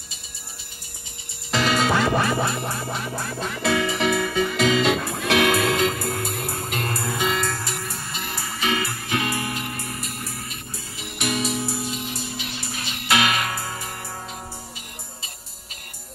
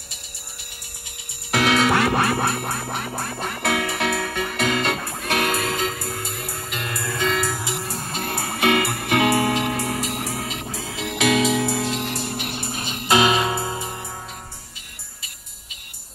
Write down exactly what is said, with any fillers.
(no speech)